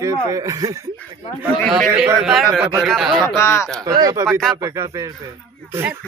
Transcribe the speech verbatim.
P P P P